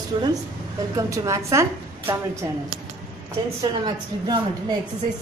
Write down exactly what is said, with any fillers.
Students, welcome to Maths and Tamil channel. tenth standard Maths trigonometry exercise